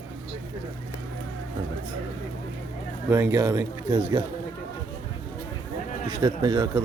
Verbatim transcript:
Evet. Rengarenk bir tezgah. İşletmeci arkadaşlar.